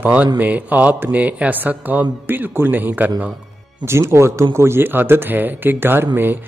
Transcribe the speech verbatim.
पान में आपने ऐसा काम बिल्कुल नहीं करना। जिन औरतों को ये आदत है कि घर में